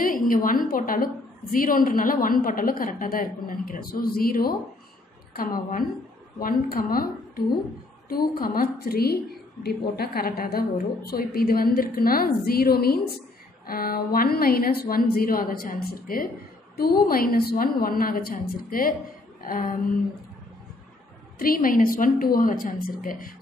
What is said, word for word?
இங்கே ஒன் போட்டாலும் ஜீரோன்றனால ஒன் போட்டாலும் கரெக்டாக தான் இருக்குன்னு நினைக்கிறேன். So zero comma one, one comma two, two comma three இப்படி போட்டால் கரெக்டாக தான் வரும். ஸோ இப்போ இது வந்திருக்குன்னா zero means one minus one zero ஆக சான்ஸ் இருக்குது, டூ மைனஸ் ஒன் ஒன் ஆக சான்ஸ் இருக்குது, த்ரீ மைனஸ் ஒன் டூ ஆக சான்ஸ் இருக்குது.